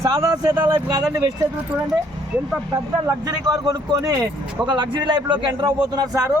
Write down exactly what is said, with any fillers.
సాదా సీదా లైఫ్ కాదండి వెస్టేజ్ చూడండి ఎంత పెద్ద లగ్జరీ కార్ కొనుక్కొని ఒక లగ్జరీ లైఫ్ లోకి ఎంటర్ అవబోతున్నారు సారు.